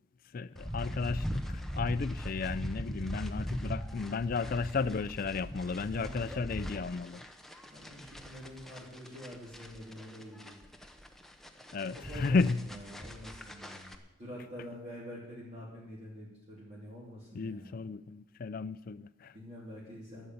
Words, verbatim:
Arkadaşlık ayrı bir şey yani, ne bileyim, ben artık bıraktım. Bence arkadaşlar da böyle şeyler yapmalı. Bence arkadaşlar da hediye almalı. Evet. Dur hatta ben bir Ayberk'lerin ne yapayım diyeceğim diye bir sorayım, ben ne olmasın? İyi bir sor bakalım. Selam söyle. Bilmiyorum, belki sen